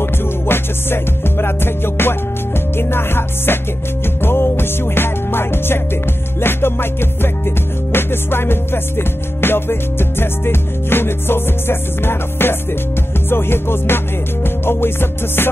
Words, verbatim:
do what you say, but I tell you what, in a hot second, you gon' wish you had mic checked it. Left the mic infected, with this rhyme infested. Love it, detest it, units so success is manifested. So here goes nothing, always up to something.